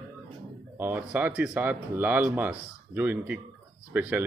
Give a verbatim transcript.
और साथ ही साथ लाल मांस जो इनकी स्पेशलिटी